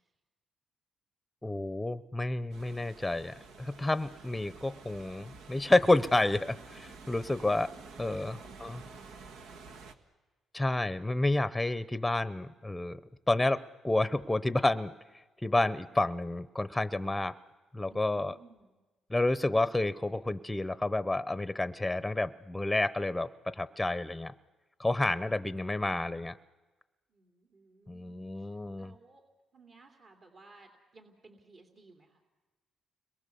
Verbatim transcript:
โอ้โฮ ไม่ ไม่แน่ใจอะ ถ้า ถ้ามีก็คงไม่ใช่คนไทย อะ รู้สึกว่า เออ เออ ใช่ ไม่ ไม่อยากให้ที่บ้าน เอ่อ ตอนเนี้ยเรากลัว กลัวที่บ้าน ที่บ้านอีกฝั่งหนึ่งค่อนข้างจะมาก แล้วก็ แล้วรู้สึกว่าเคยคบกับคนจีน แล้วเขาแบบว่าอเมริกันแชร์ตั้งแต่มื้อแรก ก็เลยแบบประทับใจ อะไรเงี้ย เขาหารตั้งแต่บิลยังไม่มา อะไรเงี้ย อือืม แล้วม ทางเนี้ยค่ะ แบบว่ายังเป็น พีที เอส ดี อยู่ไหมคะ?